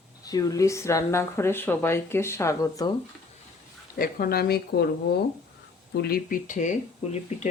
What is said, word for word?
জুলিস রান্নাঘরে সবাইকে স্বাগত। এখন আমি করব পুলি পিঠে। পুলি পিঠে